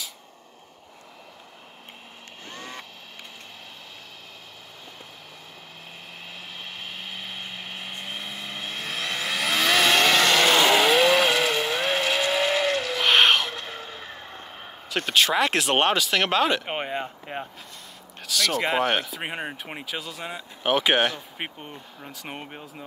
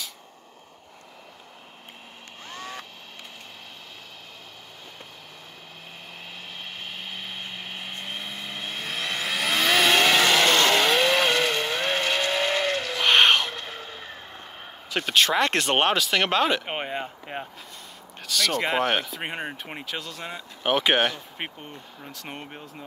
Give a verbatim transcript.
It's like the track is the loudest thing about it. Oh yeah, yeah. It's so quiet. It's got like three hundred twenty chisels in it. Okay. So for people who run snowmobiles know.